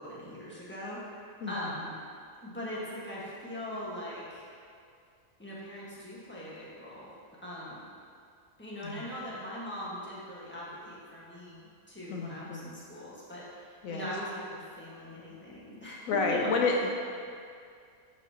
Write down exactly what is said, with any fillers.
opened years ago. Mhm. Um, but it's like, I feel like, you know, parents do play a big role. Um, you know, and I know Mhm. that my mom didn't really advocate for me too when I Mhm. was in schools, but, you know, I Yes. was never failing anything. Right. When it